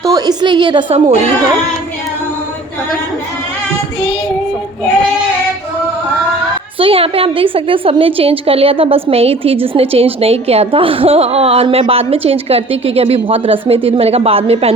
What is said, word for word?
तो इसलिए ये रस्म हो रही है। तो यहाँ पे आप देख सकते हैं सबने चेंज कर लिया था, बस मैं ही थी जिसने चेंज नहीं किया था और मैं बाद में चेंज करती क्योंकि अभी बहुत रस्में थी तो मैंने कहा बाद में पहन